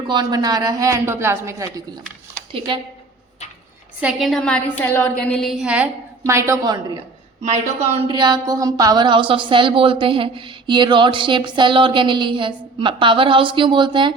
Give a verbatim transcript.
कौन बना रहा है, एंडोप्लाज्मिक रेटिकुलम, ठीक है। सेकंड हमारी सेल ऑर्गेनेली है माइटोकॉन्ड्रिया। माइटोकॉन्ड्रिया को हम पावर हाउस ऑफ सेल बोलते हैं। ये रॉड शेप्ड सेल ऑर्गेनेली है। पावर हाउस क्यों बोलते हैं,